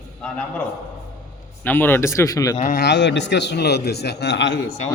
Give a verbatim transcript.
number number డిస్క్రిప్షన్లో ఆగు డిస్క్రిప్షన్లో వద్దు ఆగు